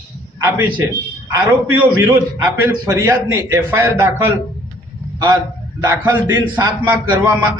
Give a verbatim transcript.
આપી છે. આરોપીઓ વિરુદ્ધ આપેલ ફરિયાદની એફઆઈઆર દાખલ દાખલ દિન સાતમાં કરવામાં